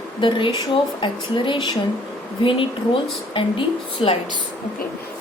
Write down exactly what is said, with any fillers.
the ratio of acceleration when it rolls and the slides. Okay,